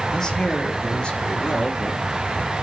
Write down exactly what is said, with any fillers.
His hair was pretty oval.